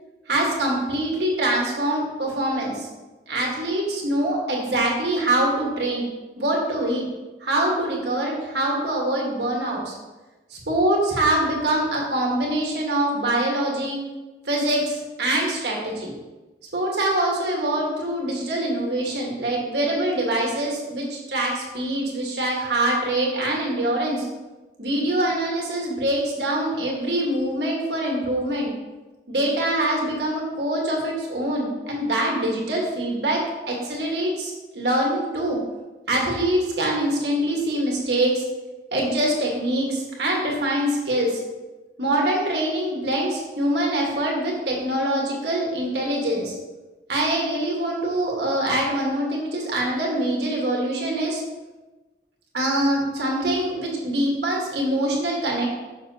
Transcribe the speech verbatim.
has completely transformed performance. Athletes know exactly how to train, what to eat, how to recover, and how to avoid burnouts. Sports have become a combination of biology, physics, and strategy. Sports have also evolved through digital innovation like wearable devices which track speeds, which track heart rate and endurance. Video analysis breaks down every movement for improvement. Data has become a coach of its own, and that digital feedback accelerates learning too. Athletes can instantly see mistakes, adjust techniques, and refine skills. Modern training blends human effort with technological intelligence. I really want to uh, add one more thing, which is another major evolution is um, something which deepens emotional connect